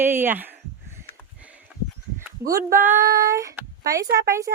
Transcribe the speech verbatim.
এইয়া good bye পাৰিছা পাৰিছা